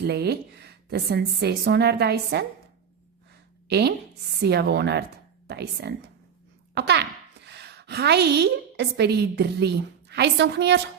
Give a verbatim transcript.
lê tussen seshonderdduisend en sewehonderdduisend. Ok, hy is by die drie. Hy is nog nie eers